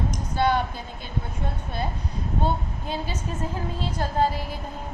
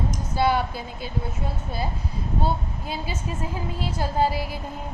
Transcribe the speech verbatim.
जिस तरह आप कहते हैं कि इंडिविजुअल्स जो है वो ये इनके जहन में ही चलता रहे कि कहीं